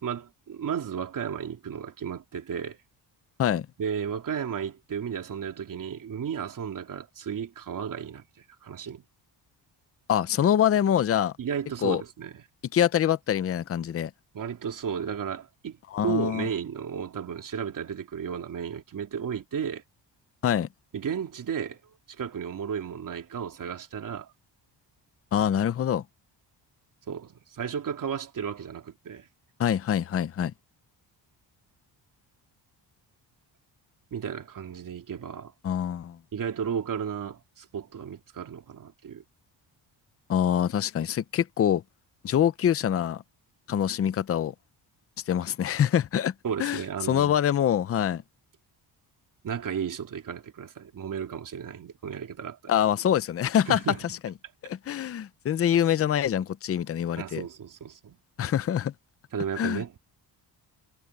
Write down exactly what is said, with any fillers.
ま、まず和歌山に行くのが決まってて、はい。で、和歌山行って海で遊んでる時に、海遊んだから次川がいいなみたいな話に。あ、その場でもうじゃあ、意外とそうで結構、すね。行き当たりばったりみたいな感じで。割とそうで、だから一あ個メインのを多分調べたら出てくるようなメインを決めておいて、あ、はい。で現地で近くにおもろいもんないかを探したら、ああ、なるほど。そう、最初から川知ってるわけじゃなくて、はいはいはいはい。みたいな感じで行けば、あ意外とローカルなスポットが見つかるのかなっていう。あ、ああ、確かに。せ結構、上級者な楽しみ方をしてますね。 そうですね、あその場の、でもう、はい。仲いい人と行かれてください。揉めるかもしれないんで、このやり方だったら。ああ、まあそうですよね。確かに。全然有名じゃないじゃん、こっち、みたいな言われあ、そうて。そうそうそう。ただやっぱね、